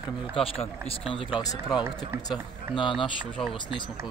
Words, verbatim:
Kremljiv Kaška iskreno odigrali se pravu utakmicu, na našu žalost nismo